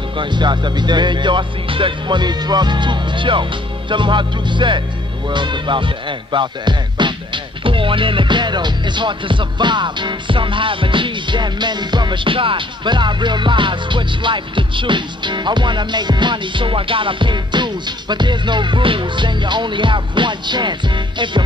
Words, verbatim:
Gunshots every day, man. Man, yo, I see sex, money, and drugs too, but yo, tell them how Duke said. The world's about to end, about to end, about to end. Born in the ghetto, it's hard to survive. Some have achieved and many brothers try, but I realize which life to choose. I wanna make money, so I gotta pay dues, but there's no rules, and you only have one chance. If you